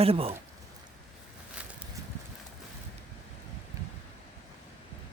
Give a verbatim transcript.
Incredible.